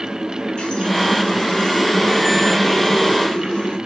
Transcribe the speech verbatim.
(no speech)